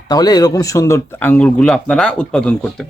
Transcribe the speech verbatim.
তাহলে এরকম সুন্দর আঙ্গুরগুলো আপনারা উৎপাদন করতে পারেন।